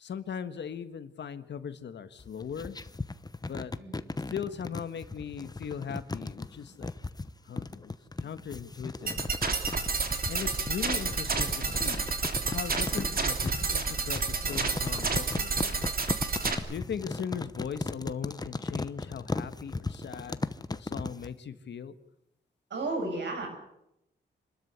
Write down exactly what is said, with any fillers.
Sometimes I even find covers that are slower, but still somehow make me feel happy, which is like huh, it's counterintuitive. And it's really interesting to see how different artists express the same song differently. Do you think a singer's voice alone can change how happy or sad a song makes you feel? Oh, yeah.